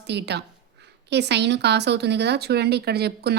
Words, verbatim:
Theta. Okay, sine cos అవుతుంది కదా, చూడండి ఇక్కడ చెప్పుకున్నాం